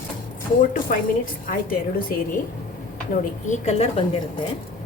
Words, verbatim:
Four to five minutes ಆಯಿತು ಎರಡು ಸೇರಿ. ನೋಡಿ ಈ ಕಲರ್ ಬಂದಿರುತ್ತೆ.